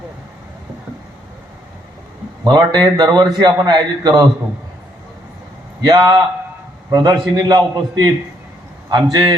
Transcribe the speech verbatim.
मला वाटते दरवर्षी आपण आयोजित करत असतो. या प्रदर्शनीला उपस्थित आमचे